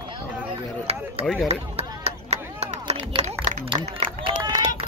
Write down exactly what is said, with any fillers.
Oh, you got it. Oh, you got it. Did he get it? Mm-hmm.